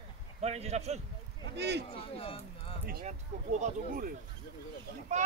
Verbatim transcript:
Marian, idziesz naprzód? Idź! Idź! Tylko głowa do góry.